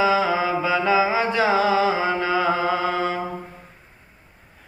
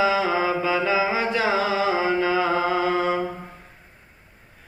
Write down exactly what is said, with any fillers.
बना जाना।